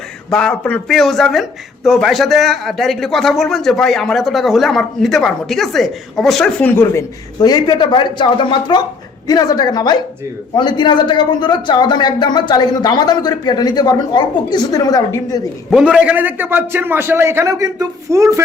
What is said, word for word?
বা আপনার পেয়েও যাবেন। তো ভাইয়ের সাথে ডাইরেক্টলি কথা বলবেন যে ভাই আমার এত টাকা হলে আমার নিতে পারবো, ঠিক আছে, অবশ্যই ফোন করবেন। তো এই পেয়ারটা ভাইয়ের চাওয়া দাম মাত্র তিন হাজার টাকা না ভাই, অনলি তিন হাজার টাকা বন্ধুরা, চাওয়া দাম একদম না, চালে কিন্তু দামাদামি করে পেয়ারটা নিতে পারবেন, অল্প কিছুদিনের মধ্যে ডিম দিয়ে দিবি বন্ধুরা। এখানে দেখতে পাচ্ছেন মাশাআল্লাহ, এখানেও কিন্তু ফুল